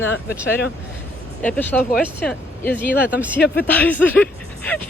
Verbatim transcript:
На вечерю я пішла в гості і з'їла там всі апетайзери.